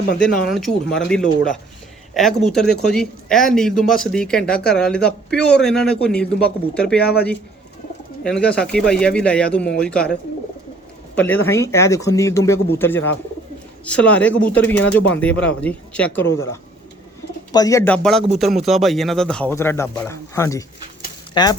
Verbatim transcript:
ਬੰਦੇ ਨਾ ਉਹਨਾਂ ਨੂੰ ਝੂਠ ਮਾਰਨ ਦੀ ਲੋੜ ਆ। ਇਹ ਕਬੂਤਰ ਦੇਖੋ ਜੀ, ਇਹ ਨੀਲਦੁੰਬਾ ਸਦੀਕ ਘੰਟਾ ਘਰ ਵਾਲੇ ਦਾ ਪਿਓਰ ਇਹਨਾਂ ਨੇ ਕੋਈ ਨੀਲਦੁੰਬਾ ਕਬੂਤਰ ਪਿਆ ਵਾ ਜੀ। ਇਹਨਾਂ ਦਾ ਸਾਕੀ ਭਾਈ ਇਹ ਵੀ ਲੈ ਜਾ ਤੂੰ ਮੌਜ ਕਰ ਪੱਲੇ ਤਾਂ ਹੀ। ਇਹ ਦੇਖੋ ਨੀਲਦੁੰਬੇ ਕਬੂਤਰ ਜਨਾਬ, ਸਲਾਰੇ ਕਬੂਤਰ ਵੀ ਇਹਨਾਂ ਚੋਂ ਬਣਦੇ ਆ ਭਰਾਵਾ ਜੀ। ਚੈੱਕ ਕਰੋ ਜ਼ਰਾ ਭਾਜੀ, ਇਹ ਡੱਬ ਵਾਲਾ ਕਬੂਤਰ ਮੁਸਤਫਾ ਭਾਈ ਇਹਨਾਂ ਦਾ ਦਿਖਾਓ ਜ਼ਰਾ ਡੱਬ ਵਾਲਾ। ਹਾਂਜੀ ਇਹ